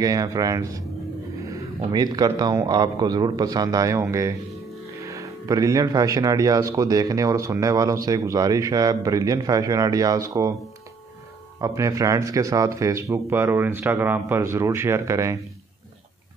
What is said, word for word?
गए हैं फ्रेंड्स। उम्मीद करता हूँ आपको ज़रूर पसंद आए होंगे। ब्रिलियंट फैशन आइडियाज़ को देखने और सुनने वालों से गुजारिश है, ब्रिलियंट फैशन आइडियाज़ को अपने फ्रेंड्स के साथ फेसबुक पर और इंस्टाग्राम पर ज़रूर शेयर करें।